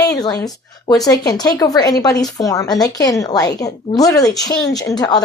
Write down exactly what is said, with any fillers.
changelings, which they can take over anybody's form, and they can, like, literally change into other